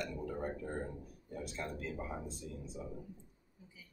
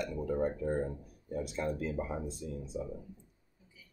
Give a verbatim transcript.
technical director and, you know, just kind of being behind the scenes of it.